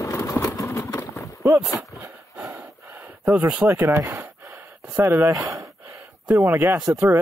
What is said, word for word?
Whoops. Those were slick and I decided I didn't want to gas it through it.